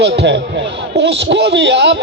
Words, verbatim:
है, उसको भी आप